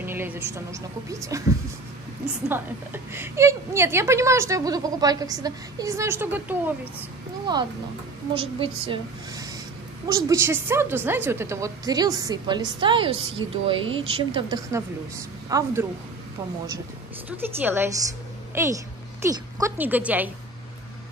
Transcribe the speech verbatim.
Не лезет, что нужно купить. Не знаю. Я, нет, я понимаю, что я буду покупать, как всегда. Я не знаю, что готовить. Ну ладно. Может быть, может быть, сейчас сяду, знаете, вот это вот рилсы полистаю с едой и чем-то вдохновлюсь. А вдруг поможет. Что ты делаешь? Эй, ты, кот-негодяй.